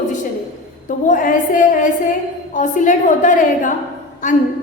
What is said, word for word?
Position है, तो वो ऐसे ऐसे ऑसिलेट होता रहेगा।